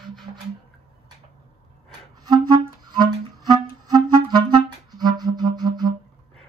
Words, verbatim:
(no speech)